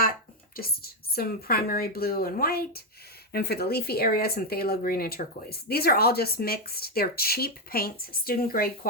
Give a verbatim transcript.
just some primary blue and white. And for the leafy area, some phthalo green and turquoise. These are all just mixed. They're cheap paints, student grade quality.